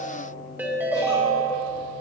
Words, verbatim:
(no speech)